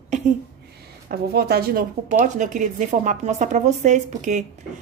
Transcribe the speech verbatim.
Eu vou voltar de novo pro pote, né? Eu queria desenformar pra mostrar pra vocês, porque